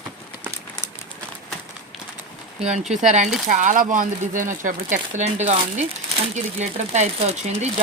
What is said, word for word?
ఇవన్నీ చూసారా అండి, చాలా బాగుంది డిజైన్ వచ్చేప్పటికి, ఎక్సలెంట్గా ఉంది. మనకి ఇది గ్లిటర్తో అయితే వచ్చింది.